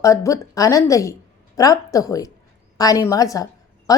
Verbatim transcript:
अद्भुत आनंदही प्राप्त होईल आणि माझा